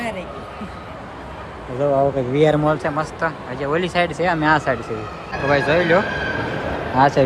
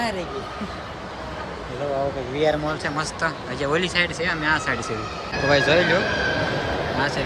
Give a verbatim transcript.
VR mall છે મસ્ત. હજી ઓલી સાઈડ છે, અમે આ સાઈડ છે. તો ભાઈ જોઈ લો, આ છે